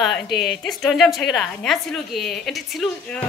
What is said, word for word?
근데 this don't jump check it out. 냐 실루기. 근데 실루